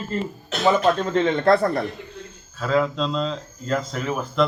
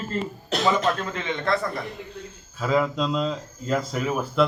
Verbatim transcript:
तुम्हाला पाठिंबा दिलेला काय सांगाल? खऱ्या अर्थानं या सगळे वस्ताद